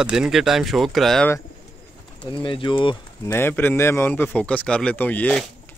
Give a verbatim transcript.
दिन के टाइम शौक कराया हुआ है। इनमें जो नए परिंदे हैं मैं उन पे फोकस कर लेता हूँ। ये